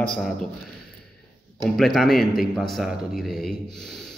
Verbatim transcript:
passato, completamente in passato direi.